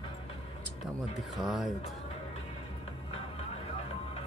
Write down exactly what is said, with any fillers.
Там отдыхают.